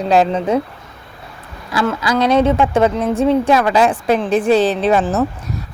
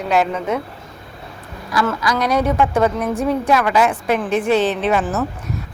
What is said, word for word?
ഉണ്ടായിരുന്നത്. അങ്ങനെ ഒരു പത്ത് പതിനഞ്ച് മിനിറ്റ് അവിടെ സ്പെൻഡ് ചെയ്യേണ്ടി വന്നു.